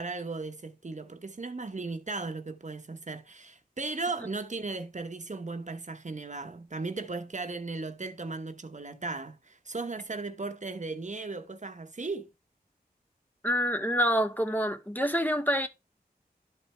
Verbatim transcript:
algo de ese estilo, porque si no es más limitado lo que puedes hacer. Pero no tiene desperdicio un buen paisaje nevado. También te puedes quedar en el hotel tomando chocolatada. ¿Sos de hacer deportes de nieve o cosas así? Mm, no, como yo soy de un país